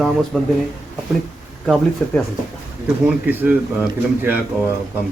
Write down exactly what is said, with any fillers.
ਨਾਮ ਉਸ ਬੰਦੇ ਨੇ ਆਪਣੀ ਕਾਬਲੀਅਤ ਤੇ ਹਾਸਲ ਕੀਤਾ। ਤੇ ਹੁਣ ਕਿਸ ਫਿਲਮ 'ਚ ਆ ਕੰਮ